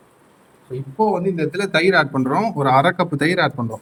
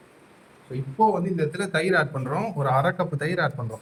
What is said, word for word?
இப்போ வந்து இந்த இடத்துல தயிர் ஆட் பண்றோம். ஒரு அரை கப் தயிர் ஆட் பண்றோம்.